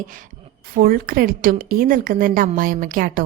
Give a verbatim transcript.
Full ക്രെഡിറ്റും ഈ നിൽക്കുന്ന എൻ്റെ അമ്മായിയമ്മയ്ക്കാട്ടോ.